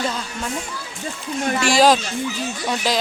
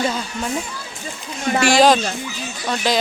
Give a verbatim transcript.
ମାନେ ଡିଅର୍